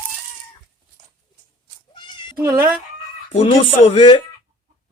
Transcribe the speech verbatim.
Pour nous sauver